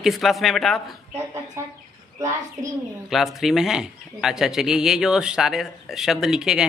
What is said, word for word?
किस क्लास में है बेटा आप? क्लास थ्री में। क्लास थ्री में हैं। अच्छा चलिए, ये जो सारे शब्द लिखे गए